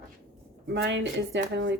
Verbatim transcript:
Mine is definitely